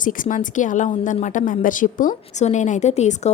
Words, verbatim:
Six మంత్స్కి అలా ఉందన్నమాట మెంబర్షిప్. సో నేనైతే తీసుకో